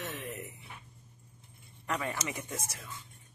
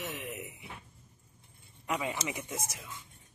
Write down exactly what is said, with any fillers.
Hey. All right, I'm gonna get this too.